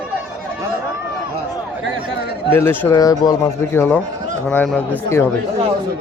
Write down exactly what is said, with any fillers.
বিয়াল্লিশশো টাকায় বোয়াল মাছ বিক্রি হলো। এখন আইন মাছ বিক্রি হবে।